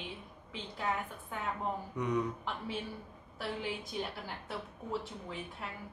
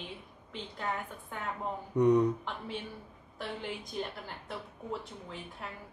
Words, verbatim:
ปีกาศึกษาบองอดมินเตอร์เลนชีแหละกันนะเตอร์กูดจมวยข้าง